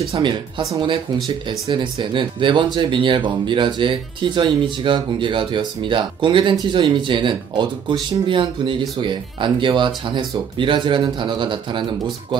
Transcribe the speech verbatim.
십삼일 하성운의 공식 에스엔에스에는 네 번째 미니앨범 미라즈의 티저 이미지가 공개가 되었습니다. 공개된 티저 이미지에는 어둡고 신비한 분위기 속에 안개와 잔해 속 미라즈라는 단어가 나타나는 모습과